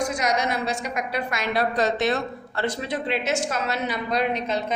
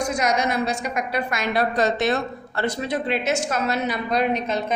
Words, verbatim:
से ज़्यादा नंबर्स का फैक्टर फाइंड आउट करते हो और उसमें जो ग्रेटेस्ट कॉमन नंबर निकल कर